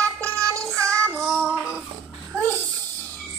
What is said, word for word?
ng aming amo. Uy!